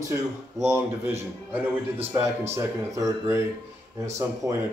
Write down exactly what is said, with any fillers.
To long division. I know we did this back in second and third grade, and at some point